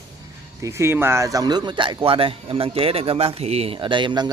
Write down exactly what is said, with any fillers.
Thì khi mà dòng nước nó chạy qua đây, em đang chế đây các bác, thì ở đây em đang